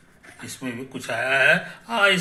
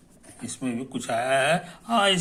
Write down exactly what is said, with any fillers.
इसमें भी कुछ आया है। हाँ